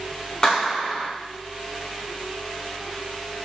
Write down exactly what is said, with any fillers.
(no speech)